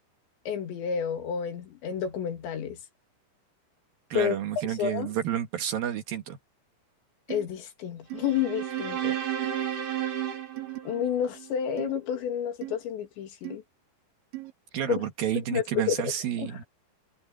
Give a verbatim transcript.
en video o en, en documentales, pero Claro, me en imagino que persona verlo en persona es distinto. es distinto, muy distinto. Uy, no sé, me puse en una situación difícil. Claro, porque ahí ¿Tú tienes crees que que pensar sería? si,